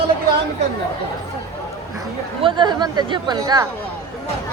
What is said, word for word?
वगैरे म्हणते जे पण का